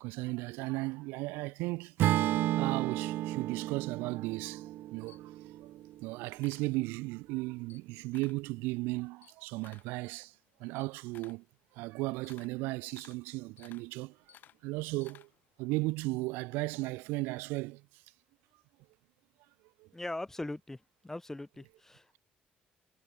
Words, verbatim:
concerning that. And I, I, I think uh, we sh- should discuss about this. You know, no, at least maybe you, should- you, you should be able to give me some advice on how to uh, go about it whenever I see something of that nature. And also, I'll be able to advise my friend as well. Yeah, absolutely, absolutely.